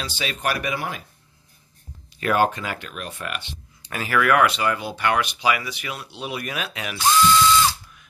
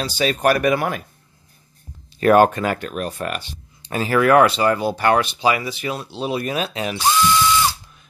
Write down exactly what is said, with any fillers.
and save quite a bit of money. Here, I'll connect it real fast. And here we are. So I have a little power supply in this little unit, and